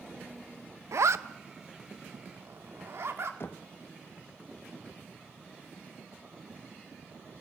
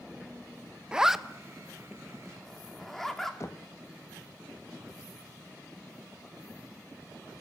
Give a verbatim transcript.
(no speech)